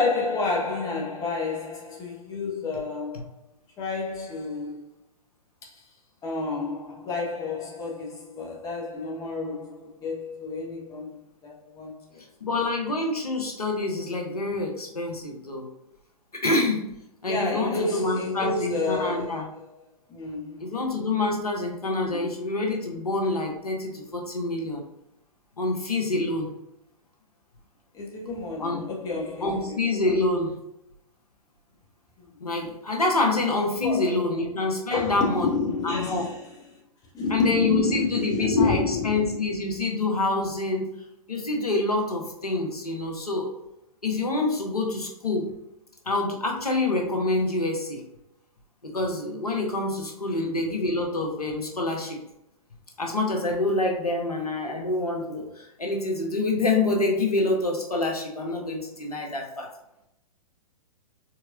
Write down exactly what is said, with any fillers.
People are being advised to use uh, try to um, apply for studies, but that's the normal route to get to any company that you want to. But like going through studies is like very expensive though. Like if you Yeah, it want to do looks it masters looks in uh, Canada, if you want to do masters in Canada, you should be ready to burn like thirty to forty million on fees alone. it's even more than On okay on fees. on fees alone. Like and that's what I'm saying on fees alone. You can spend that money and more. And then you will still do the visa expenses, you still do housing, you still do a lot of things, you know. So if you want to go to school, I would actually recommend U S A because when it comes to schooling, they give a lot of um, scholarship. As much as I don't like them and I, I don't want to, anything to do with them, but they give a lot of scholarship. I'm not going to deny that part.